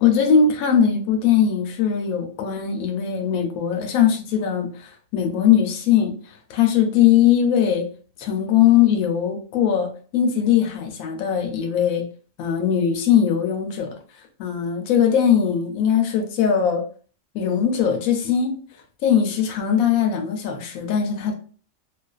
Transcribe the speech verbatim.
我最近看的一部电影是有关一位美国上世纪的美国女性，她是第一位成功游过英吉利海峡的一位呃女性游泳者。嗯、这个电影应该是叫《勇者之心》，电影时长大概两个小时，但是它